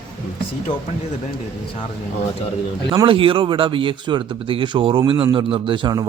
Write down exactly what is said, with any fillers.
seat open ചെയ്തിട്ട് charge നമ്മൾ hero വിട വി എക്സ് ടു എടുത്തപ്പോഴത്തേക്ക് ഷോറൂമിൽ നിന്നൊരു നിർദ്ദേശമാണ്